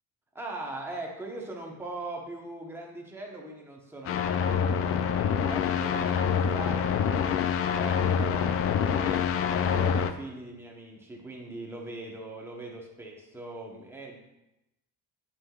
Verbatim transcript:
Ah, ecco, io sono un po' più grandicello, quindi non sono... figli di miei amici, quindi lo vedo, lo vedo spesso. E